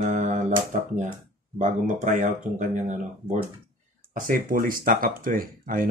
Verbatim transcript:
uh, laptop niya bago ma-pry out yung kanyang ano, board. Kasi fully stock up to eh. Ayun.